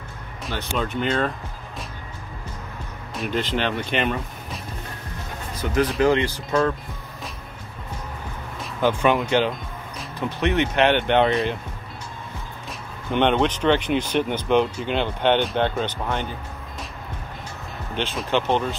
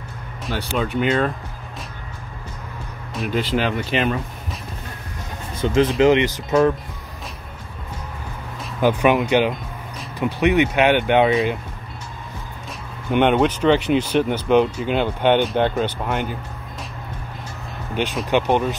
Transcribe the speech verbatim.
Nice large mirror, in addition to having the camera. So visibility is superb. Up front we've got a completely padded bow area. No matter which direction you sit in this boat, you're going to have a padded backrest behind you. Additional cup holders.